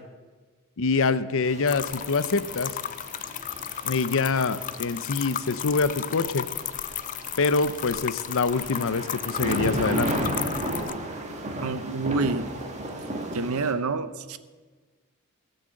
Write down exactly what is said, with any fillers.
y al que ella, si tú aceptas, ella en sí se sube a tu coche, pero pues es la última vez que tú seguirías adelante. Uy, qué miedo, ¿no?